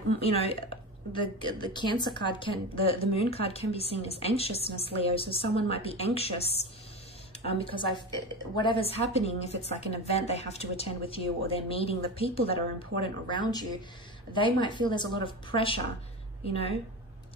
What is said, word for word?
you know, the the Cancer card can, the, the Moon card can be seen as anxiousness, Leo. So someone might be anxious um, because I've, whatever's happening, if it's like an event they have to attend with you, or they're meeting the people that are important around you, they might feel there's a lot of pressure, you know,